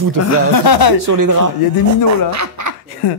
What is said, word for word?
foot, frère. Sur les draps. Il y a des minots, là.